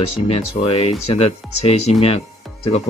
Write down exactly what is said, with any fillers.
芯片，所以现在这些芯片这个